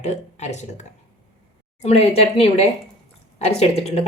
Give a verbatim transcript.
ഇട്ട് അരച്ചെടുക്കാം. നമ്മുടെ ചട്നി ഇവിടെ അരച്ചെടുത്തിട്ടുണ്ട്.